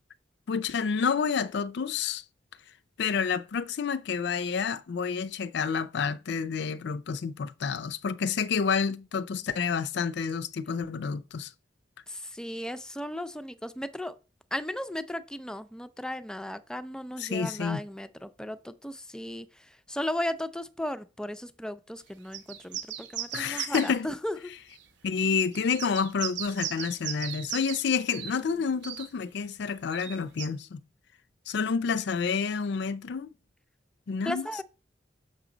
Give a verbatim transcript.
Pucha, no voy a Totus, pero la próxima que vaya voy a checar la parte de productos importados, porque sé que igual Totus tiene bastante de esos tipos de productos. Sí, es- son los únicos. Metro, al menos Metro aquí no, no trae nada. Acá no nos Sí, llega nada sí. en Metro, pero Totus sí. Solo voy a Totus por, por esos productos que no encuentro en Metro, porque Metro es más barato. Y tiene como más productos acá nacionales. Oye, sí, es que no tengo ningún Totus que me quede cerca ahora que lo pienso. Solo un Plaza Vea, un metro y nada Plaza, más.